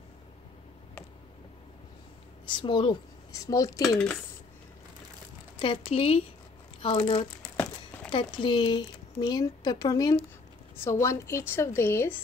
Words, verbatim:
small small tins. Tetley, oh no, Tetley mint, peppermint. So one each of these.